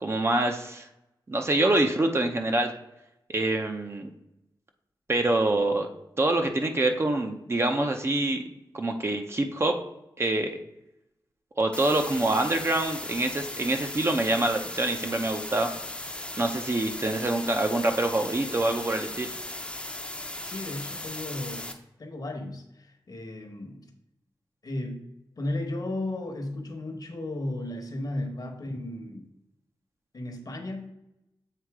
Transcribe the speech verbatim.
como más, no sé, yo lo disfruto en general. Em, pero todo lo que tiene que ver con, digamos así, como que hip hop, eh, o todo lo como underground, en ese, en ese estilo me llama la atención y siempre me ha gustado. No sé si tenés algún, algún rapero favorito o algo por el estilo. Sí, de hecho tengo, tengo varios. Eh, eh, ponele, yo escucho mucho la escena del rap en, en España.